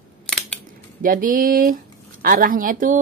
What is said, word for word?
Jadi arahnya itu